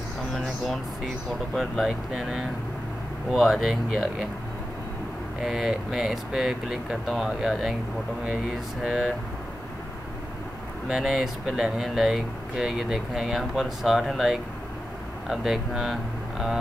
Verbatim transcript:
अब मैंने कौन सी फ़ोटो पर लाइक लेने हैं वो आ जाएंगी आगे। ए, मैं इस पर क्लिक करता हूँ, आगे आ जाएंगी फ़ोटो मेरी है। मैंने इस पे लेने हैं लाइक, ये देखें यहाँ पर साठ है लाइक। अब देखना